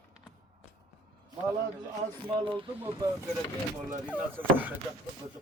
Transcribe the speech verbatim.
Mal az, az mal oldu mu ben vereceğim onları nasıl konuşacak.